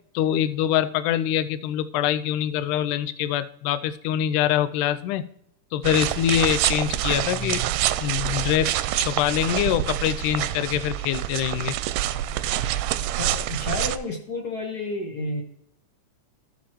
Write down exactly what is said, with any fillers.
तो एक दो बार पकड़ लिया कि तुम लोग पढ़ाई क्यों नहीं कर रहे हो, लंच के बाद वापस क्यों नहीं जा रहे हो क्लास में। तो फिर इसलिए चेंज किया था कि ड्रेस छुपा लेंगे और कपड़े चेंज करके फिर खेलते रहेंगे। शायद वो स्पोर्ट वाले